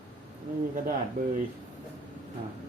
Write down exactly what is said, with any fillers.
ไม่มีกระดาษเบยอ่ะ